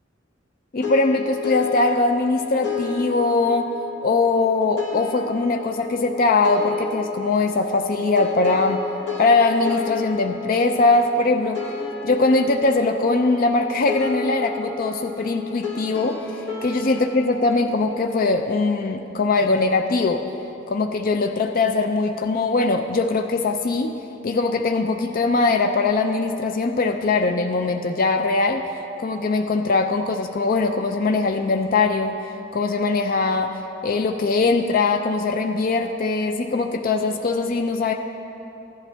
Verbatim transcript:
Y por ejemplo, ¿tú estudiaste algo administrativo o, o fue como una cosa que se te ha dado porque tienes como esa facilidad para, para la administración de empresas? Por ejemplo, yo cuando intenté hacerlo con la marca de granola era como todo súper intuitivo, que yo siento que eso también como que fue un, como algo negativo, como que yo lo traté de hacer muy como, bueno, yo creo que es así y como que tengo un poquito de madera para la administración, pero claro, en el momento ya real como que me encontraba con cosas como, bueno, cómo se maneja el inventario, cómo se maneja eh, lo que entra, cómo se reinvierte, sí, como que todas esas cosas y no sabes.